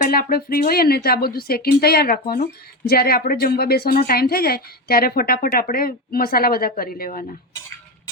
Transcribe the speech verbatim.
પહેલાં આપણે ફ્રી હોઈએ ને તો આ બધું શેકીને તૈયાર રાખવાનું. જ્યારે આપણે જમવા બેસવાનો ટાઈમ થઈ જાય ત્યારે ફટાફટ આપણે મસાલા બધા કરી લેવાના.